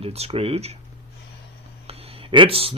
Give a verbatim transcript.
Did Scrooge. "It's